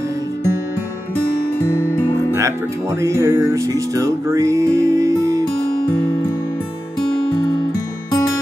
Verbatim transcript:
And after twenty years, he still grieves.